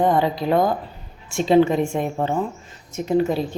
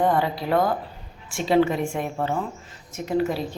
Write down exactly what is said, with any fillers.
அரை kilo chicken கறி செய்ய போகிறோம். சிக்கன் கறிக்கு